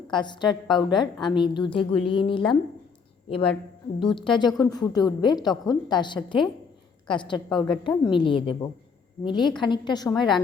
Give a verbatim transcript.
Custard powder আমি দুধে গুলিয়ে নিলাম। এবার দুধটা যখন ফুটে উঠবে তখন তার সাথে কাস্টার্ড পাউডারটা মিলিয়ে দেব। মিলিয়ে খানিকটা সময় রান্না